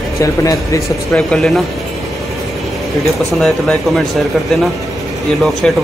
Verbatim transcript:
Channel पर नए please subscribe कर लेना। वीडियो पसंद आए तो लाइक कमेंट शेयर कर देना। ये लॉक सेट